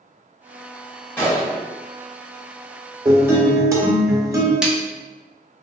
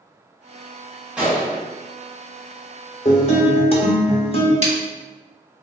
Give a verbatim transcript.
(no speech)